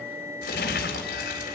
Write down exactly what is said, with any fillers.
(no speech)